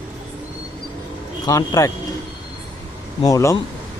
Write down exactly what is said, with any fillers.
contract மூலம்